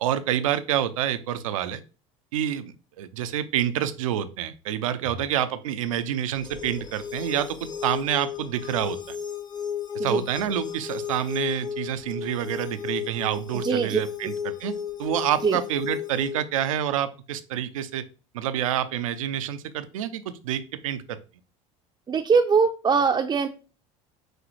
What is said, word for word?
और कई बार क्या होता है, एक और सवाल है कि अ, जैसे पेंटर्स जो होते हैं, कई बार क्या होता है कि आप अपनी इमेजिनेशन से पेंट करते हैं या तो कुछ सामने आपको दिख रहा होता है। ऐसा जी। होता है ना लोग कि स सामने चीज़ें सीनरी वगैरह दिख रही है, कहीं आउटडोर जी, चले जी। गए पेंट करके। तो वो आपका जी। फ़ेवरेट तरीका क्या है और आप किस तरीके से मतलब या आप इमेजिनेशन से करती हैं कि कुछ देख के पेंट करती हैं? देखिए वो अ, अगेन